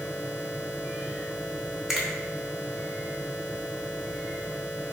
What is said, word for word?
(no speech)